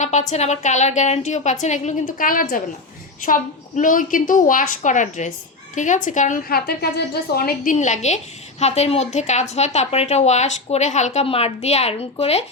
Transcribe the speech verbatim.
পাচ্ছেন, আবার কালার গ্যারান্টিও পাচ্ছেন। এগুলো কিন্তু কালার যাবে না, সবগুলোই কিন্তু ওয়াশ করা ড্রেস, ঠিক আছে? কারণ হাতের কাজের ড্রেস অনেক দিন লাগে, হাতের মধ্যে কাজ হয়, তারপর এটা ওয়াশ করে হালকা মার দিয়ে আয়রন করে